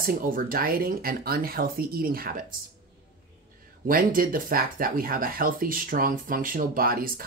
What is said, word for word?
over dieting and unhealthy eating habits? When did the fact that we have a healthy, strong, functional bodies